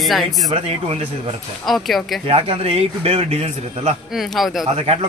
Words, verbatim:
Designs ಬರುತ್ತೆ, ಏ to ಒಂದೇ ಸೈಜ್ ಬರುತ್ತೆ. Okay okay. ಯಾಕಂದ್ರೆ ಏ ಟು ಬೇರೆ ಡಿಸೈನ್ಸ್ ಇರುತ್ತಲ್ಲ, ಹೌದು, ಅದ ಕ್ಯಾಟಲಾಗ್